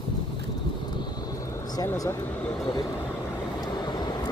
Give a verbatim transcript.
सानो छ थोरै